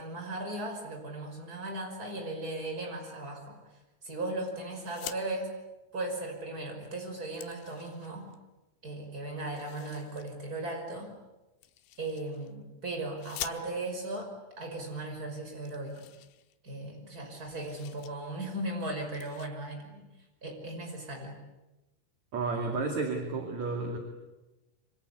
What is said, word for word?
más arriba, si lo ponemos una balanza, y el L D L más abajo. Si vos los tenés al revés, puede ser primero que esté sucediendo esto mismo, eh, que venga de la mano del colesterol alto, eh, pero aparte de eso hay que sumar ejercicio aeróbico. Eh, ya, ya sé que es un poco un, un embole, pero bueno, hay, es, es necesario. Ay, me parece que es lo, lo,